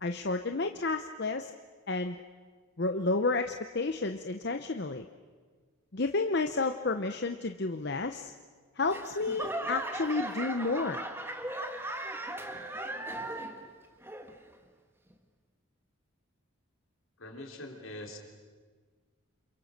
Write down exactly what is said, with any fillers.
I shorten my task list and ro- lower expectations intentionally. Giving myself permission to do less helps me actually do more. Permission is